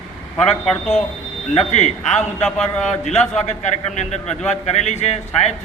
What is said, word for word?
ફરક પડતો નથી. આ મુદ્દા પર જિલ્લા સ્વાગત કાર્યક્રમની અંદર રજૂઆત કરેલી છે. સાહેબ